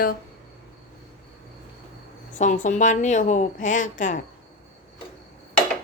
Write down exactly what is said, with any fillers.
สองสามวันนี่โอ้โหแพ้อากาศ